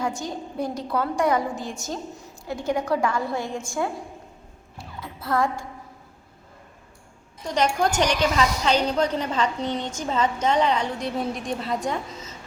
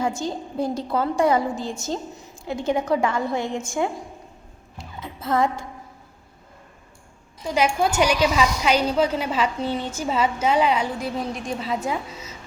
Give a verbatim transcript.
ভাজি, ভেন্ডি কম তাই আলু দিয়েছি। এদিকে দেখো ডাল হয়ে গেছে আর ভাত। তো দেখো ছেলেকে ভাত খাইয়ে নিব। এখানে ভাত নিয়ে নিয়েছি, ভাত ডাল আর আলু দিয়ে ভেন্ডি দিয়ে ভাজা।